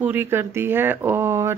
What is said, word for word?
पूरी कर दी है और